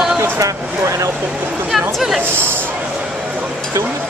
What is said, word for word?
Kun je het vragen voor N L Pop? Ja, natuurlijk. Film je?